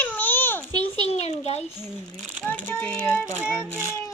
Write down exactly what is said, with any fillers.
Sing-sing yan, guys. Hindi. Hindi kaya pang ano.